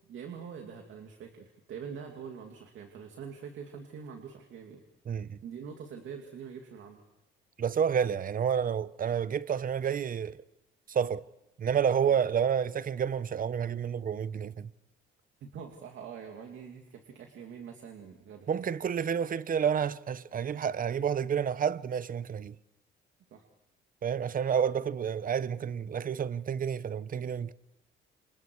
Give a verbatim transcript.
يا اما هو يا دهب، انا مش فاكر تقريبا. دهب هو اللي ما عندوش احجام، فانا بس انا مش فاكر حد فيهم ما عندوش احجام يعني. مم. دي نقطه سلبيه بتخليني ما اجيبش من عنده. بس هو غالي يعني، هو انا لو انا جبته عشان انا جاي سفر، انما لو هو لو انا ساكن جنبه مش عمري ما هجيب منه ب اربعمية جنيه، فاهم؟ هو بصراحه اه يا اربعمية جنيه دي تكفيك اكل يومين مثلا غدا. ممكن كل فين وفين كده لو انا هش... هش... هجيب ح... هجيب واحده كبيره انا وحد ماشي ممكن اجيب، صح. فاهم؟ عشان انا اوقات باكل عادي، ممكن الاكل يوصل ميتين جنيه، فلو ميتين جنيه